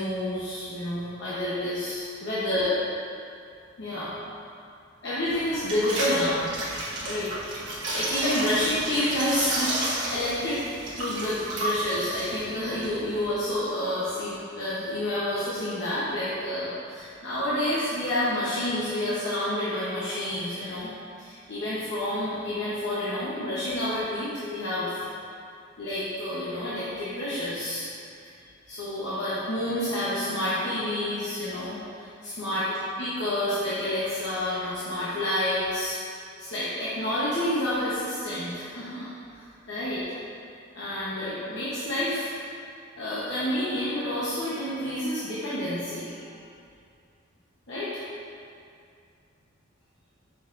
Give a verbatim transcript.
news, you know, either it is weather. Yeah, everything is digital now, right? Like even brushing teeth has electric toothbrushes. I think uh, you you also uh, see uh, you have also seen that. Like uh, nowadays we have machines. We are surrounded by machines. You know, even from even for you know brushing our teeth, we have like uh, you know electric brushes. So our homes have smart T Vs, you know, smart speakers like Alexa, you know, smart lights. It's like technology is our assistant, right? And uh, it makes life uh, convenient, but also it increases dependency, right?